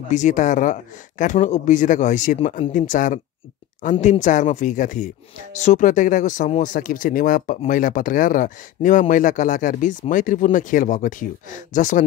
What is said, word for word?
विजेता र काठमाडौँ उपविजेताको हैसियतमा अन्तिम चार अन्तिम चारमा पुगेका थिए। सो प्रतियोगिताको समूह सकिएपछि नेवा महिला पत्रकार र नेवा महिला कलाकार बीच मैत्रीपूर्ण खेल भएको थियो, जसमा